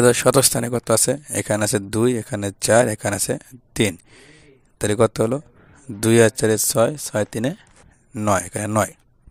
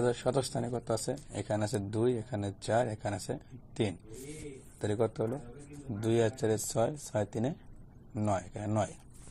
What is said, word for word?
শতস্থানে কত আছে? এখানে আছে দুই, এখানে চার, এখানে আছে তিন। তাহলে কত হলো? দুই আর চারে ছয়, ছয় তিনে নয়, এখানে নয়।